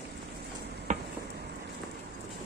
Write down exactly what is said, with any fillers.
(no speech)